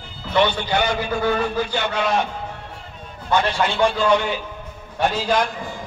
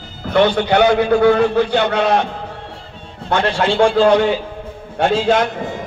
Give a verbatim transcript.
সমস্ত খেলার বিন্দু বলছি আপনারা মাঠে সারিবদ্ধভাবে দাঁড়িয়ে যান।